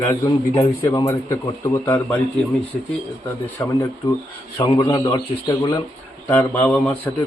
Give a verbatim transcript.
রাজগঞ্জ বিধায়ক হিসেবে আমার একটা কর্তব্য, তার বাড়িতে আমি এসেছি, তাদের সামনে একটু সংবর্ধনা দেওয়ার চেষ্টা করলাম। তার বাবা মার সাথে